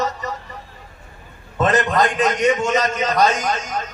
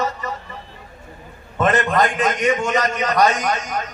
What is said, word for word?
बड़े भाई ने ये बोला कि भाई